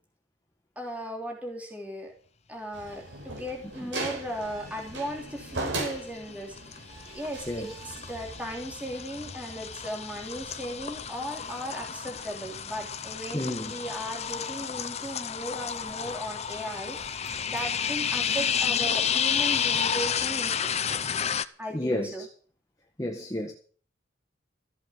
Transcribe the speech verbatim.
uh, what to say, uh, to get more uh, advanced features in this. Yes, Yes. it's the time saving and it's uh, money saving, all are acceptable. But when Hmm. we are getting into more and more on A I, that will affect our human generation. I think so. Yes. Yes. Yes.